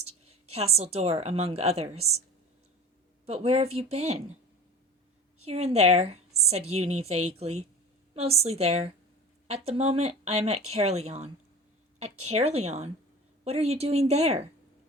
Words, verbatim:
Castle Door among others. But where have you been? Here and there, said Uni vaguely. Mostly there. At the moment, I am at Caerleon. At Caerleon? What are you doing there?